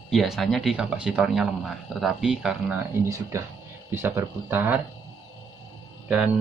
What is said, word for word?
biasanya di kapasitornya lemah, tetapi karena ini sudah bisa berputar dan